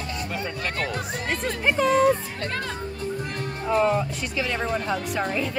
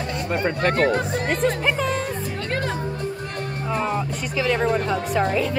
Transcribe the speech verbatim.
This is my friend Pickles. This is Pickles. Pickles. Oh, she's giving everyone hugs. Sorry.